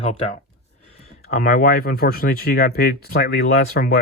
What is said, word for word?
helped out. Uh, my wife, unfortunately, she got paid slightly less from what